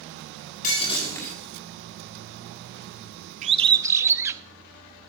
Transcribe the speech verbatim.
(no speech)